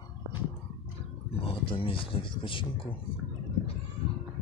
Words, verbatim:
Багато місць для відпочинку.